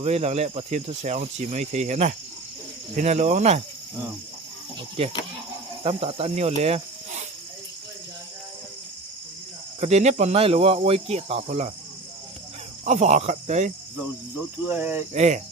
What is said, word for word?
về là lẽ bát thiên thuốc xéo chỉ mấy thế hết này thế nào luôn này ok tắm tạ tan nhiều lẽ cái tiền này phần này là oi kia tạ thôi là à vả khát đấy dầu dầu thưa ê